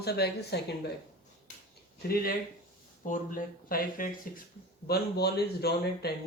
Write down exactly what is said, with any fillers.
सा बैग है? Second bag. Three red, four black, five red, six. One ball is down eight ten.